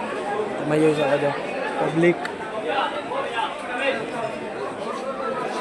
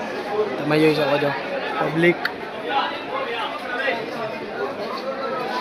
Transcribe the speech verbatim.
તમે જોઈ શકો છો પબ્લિક